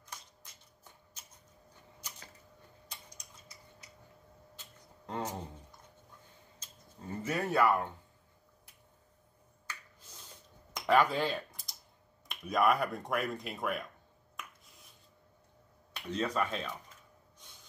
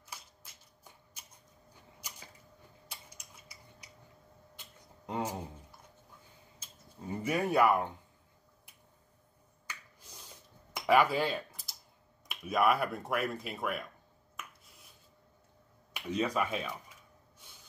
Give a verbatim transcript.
Mm. And then y'all, after that, y'all, I have been craving king crab. Yes, I have.